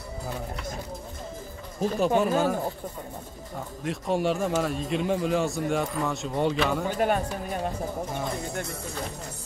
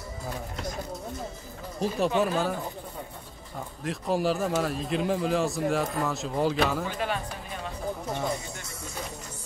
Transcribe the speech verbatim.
Mana pul topar mana dehqonlarda mana yigirma million so'm deyapti mana shu Volgani. Foydalansin degan maqsadda.